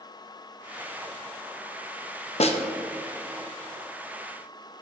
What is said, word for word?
(no speech)